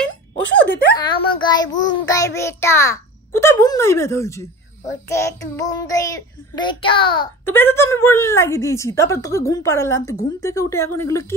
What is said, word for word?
ওষুধ এটা? আমার গায়ে বুঙ্গাই বেটা। কোথায় বুঙ্গাই ব্যথা হয়েছে? ওতে বুঙ্গাই বেটা। তো ব্যথা তো আমি বলে লাগিয়ে দিয়েছি, তারপর তোকে ঘুম পাড়ালাম, তো ঘুম থেকে উঠে এখন এগুলো কি